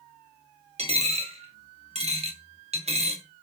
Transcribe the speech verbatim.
(no speech)